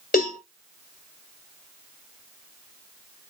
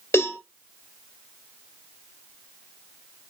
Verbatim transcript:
(no speech)